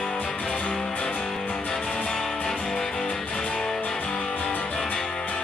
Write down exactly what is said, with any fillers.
(no speech)